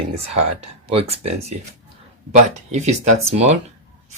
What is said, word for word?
is hard or expensive. But if you start small,